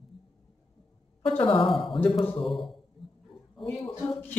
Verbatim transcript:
폈잖아. 언제 폈어?